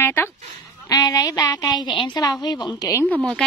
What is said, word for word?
Hai tấc. Ai lấy ba cây thì em sẽ bao phí vận chuyển, và mười cây